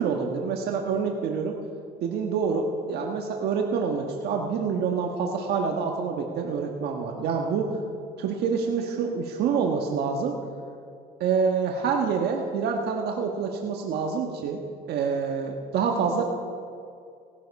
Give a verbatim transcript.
olabilir. Mesela örnek veriyorum, dediğin doğru. Yani mesela öğretmen olmak istiyor. Abi bir milyondan fazla hala da atama bekleyen öğretmen var. Yani bu Türkiye'de şimdi şu, şunun olması lazım. Ee, her yere birer tane daha okul açılması lazım ki ee, daha fazla